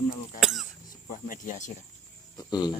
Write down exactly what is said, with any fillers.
melakukan sebuah mediasi lah. Mm.